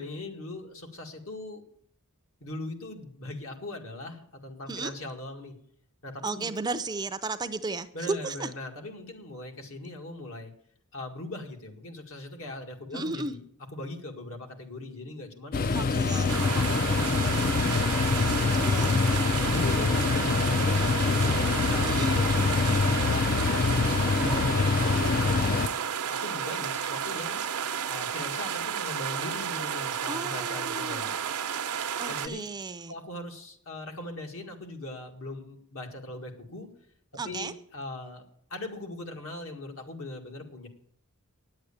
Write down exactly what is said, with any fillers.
Ini dulu sukses itu dulu itu bagi aku adalah tentang hmm? finansial doang nih. Nah, tapi oke, okay, benar sih, rata-rata gitu ya. Benar, benar. Nah, tapi mungkin mulai kesini aku mulai uh, berubah gitu ya. Mungkin sukses itu kayak ada aku bilang mm-hmm. jadi aku bagi ke beberapa kategori. Jadi nggak cuma okay. rekomendasiin, aku juga belum baca terlalu banyak buku, tapi okay. uh, ada buku-buku terkenal yang menurut aku benar-benar punya